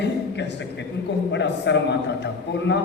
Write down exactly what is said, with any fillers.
कह सकते, उनको बड़ा शर्म आता था बोलना।